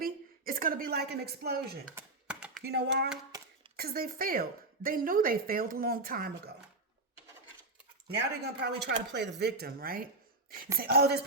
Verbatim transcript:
it's going to be like an explosion. You know why? Because they failed. They knew they failed a long time ago. Now they're going to probably try to play the victim, right? And say, oh, this